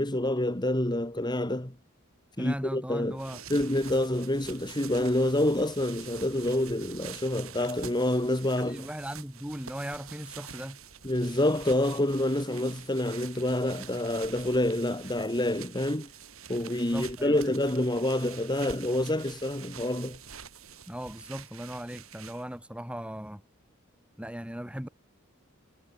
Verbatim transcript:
الاسود الابيض ده القناع ده في القناع دوت اه اللي هو نت قصد برنس والتشفير بقى اللي هو زود اصلا المشاهدات وزود الشهرة بتاعته ان هو الناس بقى. يخلي الواحد عنده فضول اللي هو يعرف مين الشخص ده. بالظبط اه كل ما الناس عمالة تستنى على النت بقى لا ده ده فلان لا ده علان فاهم، بالظبط وبيفضلوا ايوه. يتجادلوا مع بعض فده هو ذكي الصراحة في الحوار ده. اه بالظبط الله ينور عليك، اللي هو انا بصراحة لا يعني انا بحب